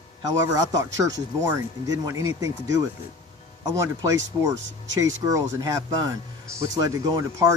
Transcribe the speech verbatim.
However, I thought church was boring and didn't want anything to do with it. I wanted to play sports, chase girls, and have fun, which led to going to parties